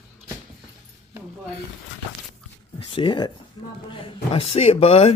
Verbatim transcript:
Oh, buddy. I see it. My buddy. I see it, bud.